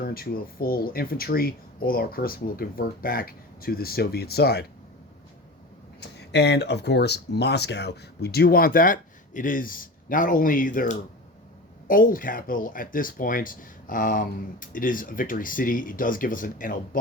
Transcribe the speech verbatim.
to a full infantry, all our Kursk will convert back to the Soviet side. And, of course, Moscow. We do want that. It is not only their old capital at this point, um, it is a victory city. It does give us an N L